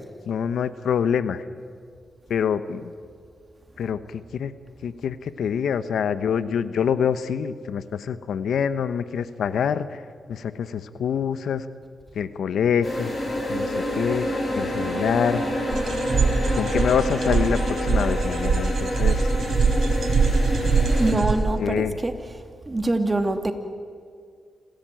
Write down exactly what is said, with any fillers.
No, no hay problema. Pero, pero, ¿qué quieres, qué quieres que te diga? O sea, yo, yo, yo lo veo así, que me estás escondiendo, no me quieres pagar, me sacas excusas, que el colegio, que no sé qué, que el celular. ¿Con qué me vas a salir la próxima vez, Mariana? Entonces, No, no, pero es ¿qué? que yo, yo no te